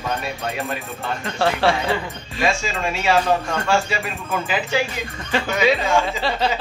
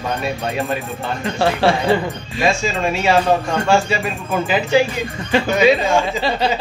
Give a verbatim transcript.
माने भाई हमारी दुकान वैसे उन्होंने नहीं आना होता, बस जब इनको कंटेंट चाहिए